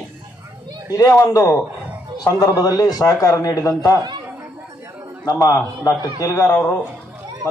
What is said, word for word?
ಇದೇ ಒಂದು ಸಂದರ್ಭದಲ್ಲಿ ಸಹಕಾರ ನೀಡಿದಂಥ ನಮ್ಮ ಡಾಕ್ಟರ್ ಕೆಲ್ಗಾರ್ ಅವರು